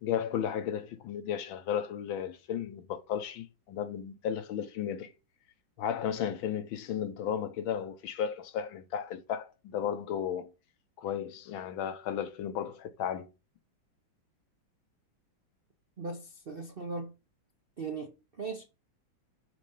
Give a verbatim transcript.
جاي في كل حاجة كده، في كوميديا شغالة طول الفيلم متبطلش. ده من ده اللي خلى الفيلم يضرب. وحتى مثلا الفيلم فيه سن الدراما كده، وفي شوية نصايح من تحت لتحت، ده برضه كويس يعني. ده خلى الفيلم برضه في حتة عالية. بس اسمه ده يعني ماشي.